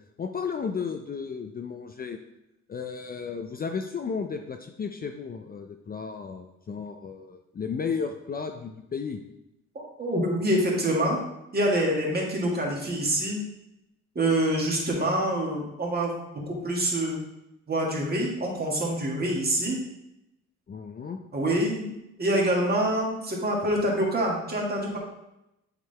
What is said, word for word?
En parlant de, de- de manger, euh, vous avez sûrement des plats typiques chez vous, euh, des plats euh, genre euh, les meilleurs plats du, du pays. Oh, ben oui, effectivement. Il y a des, des mets qui nous qualifient ici. Euh, justement, euh, on va beaucoup plus euh, boire du riz. On consomme du riz ici. Mhm. Oui. Il y a également ce qu'on appelle le tapioca. Tu as entendu parler?